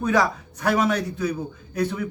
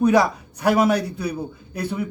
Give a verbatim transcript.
পুরা ছাই বানাই দিতে হইব এই ছবি